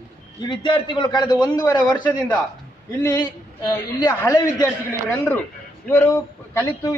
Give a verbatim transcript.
ಈ ವಿದ್ಯಾರ್ಥಿಗಳು ಕಳೆದ ಒಂದೂವರೆ ವರ್ಷದಿಂದ ಇಲ್ಲಿ ಇಲ್ಲಿ ಹಳೆ ವಿದ್ಯಾರ್ಥಿಗಳು ಇವರೆಲ್ಲರೂ ಇವರು ಕಲಿತು